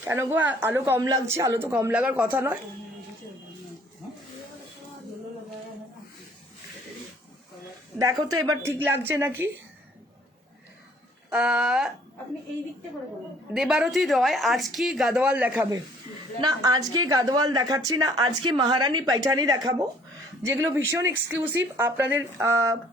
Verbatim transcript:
কেন গো আলো কম লাগছে? আলো তো কম লাগার কথা নয়। দেখো তো এবার ঠিক লাগছে নাকি? দেবারতী রয় আজকে গাদোয়াল দেখাবে না, আজকে গাদোয়াল দেখাচ্ছি না, আজকে মহারানী পাইঠানি দেখাবো, যেগুলো ভীষণ এক্সক্লুসিভ আপনাদের